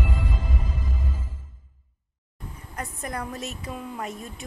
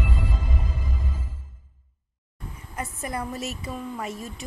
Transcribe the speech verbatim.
अस्सलामुअलैकुम my YouTube